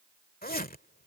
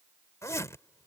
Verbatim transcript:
(no speech)